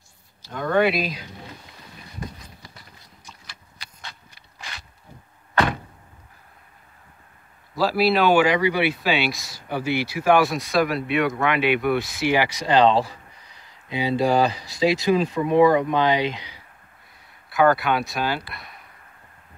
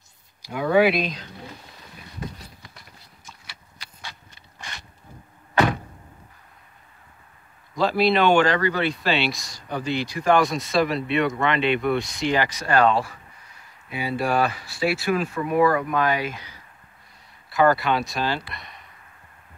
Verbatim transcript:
Alrighty. Let me know what everybody thinks of the two thousand seven Buick Rendezvous C X L. And uh, stay tuned for more of my car content.